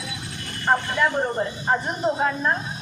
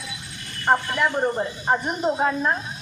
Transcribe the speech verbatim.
आपल्याबरोबर अजून दोघांना